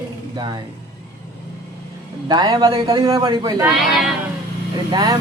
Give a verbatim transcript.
दाएं दाएं बात कभी बारी पहिला दाएं